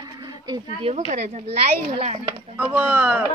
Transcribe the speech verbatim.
Video करायचा live. अब